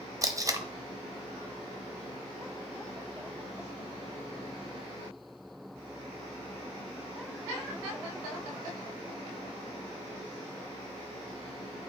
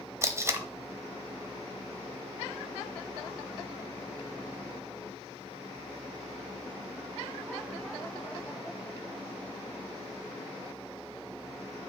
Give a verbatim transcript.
(no speech)